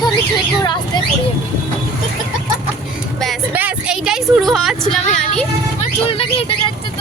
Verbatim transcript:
আমি খেলবো রাস্তায় পড়ে যাবে। ব্যাস ব্যাস এইটাই শুরু হওয়ার ছিল, আমি জানি। আমার চুলটা হেঁটে যাচ্ছে।